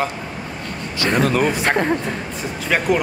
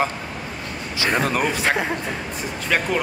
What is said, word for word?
Cheirando novo, saca? Se tiver coroa.